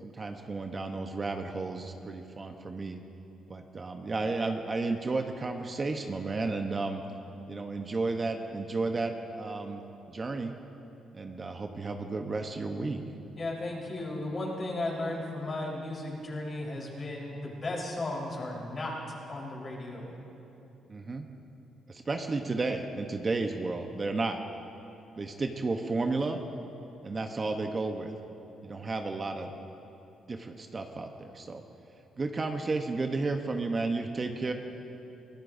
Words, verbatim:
Sometimes going down those rabbit holes is pretty fun for me. But um, yeah, I, I enjoyed the conversation, my man, and um, you know, enjoy that, enjoy that um, journey, and I uh, hope you have a good rest of your week. Yeah, thank you. The one thing I learned from my music journey has been the best songs are not on the radio. hmm Especially today, in today's world, they're not. They stick to a formula, and that's all they go with. You don't have a lot of different stuff out there. So, good conversation. Good to hear from you, man. You take care.